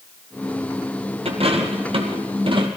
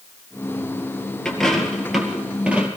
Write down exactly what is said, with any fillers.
(no speech)